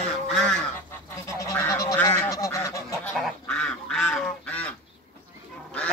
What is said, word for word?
(no speech)